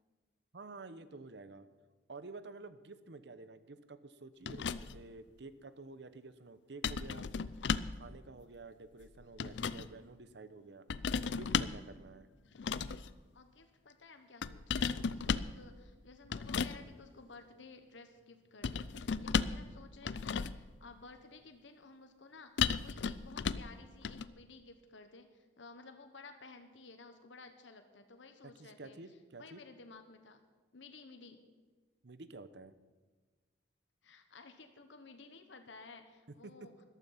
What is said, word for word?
हाँ हाँ, ये तो हो जाएगा। और ये बताओ मतलब गिफ्ट में क्या देना है, गिफ्ट का कुछ सोचिए। जैसे केक का तो हो गया, ठीक है, सुनो केक हो गया, खाने का हो गया, डेकोरेशन हो गया, ठीक है, वेन्यू डिसाइड हो गया, गिफ्ट का क्या करना है? और गिफ्ट पता है हम क्या सोच रहे हैं, एक जैसे हम लोग कह रहे थे कि उसको बर्थडे ड्रेस गिफ्ट कर दें, लेकिन फिर हम सोच रहे हैं कि बर्थडे के दिन हम उसको ना कोई एक बहुत प्यारी सी एक मिडी गिफ्ट कर दें। अ, मतलब वो बड़ा पहनती है ना, उसको बड़ा अच्छा लगता है, तो वही क्या सोच चीज़, रहे क्या थे। चीज़, क्या वही चीज़? मेरे दिमाग में था। मिडी मिडी। मिडी क्या होता है? अरे तुमको मिडी नहीं पता है? वो